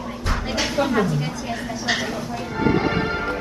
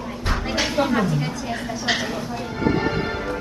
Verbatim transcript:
那个做好几个切才是我最后。